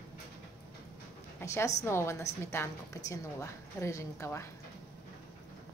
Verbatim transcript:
А сейчас снова на сметанку потянула рыженького.